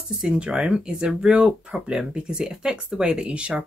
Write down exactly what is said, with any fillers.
Syndrome is a real problem because it affects the way that you show up